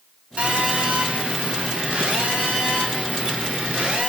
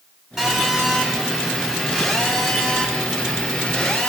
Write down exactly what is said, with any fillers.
(no speech)